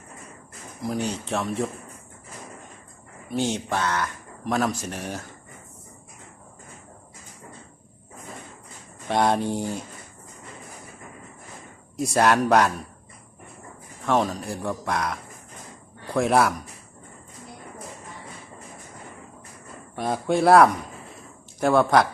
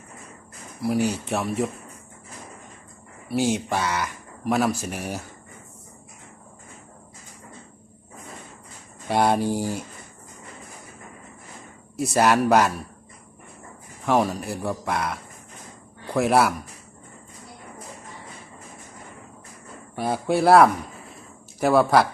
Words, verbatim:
มื้อนี้จอมยุทธมีป่ามานำเสนอปลานี้อีสานบ้านเฮานั่นเอิ้นว่าปลาข้อยล่ามปลาข้อยล่ามแต่ว่าผัก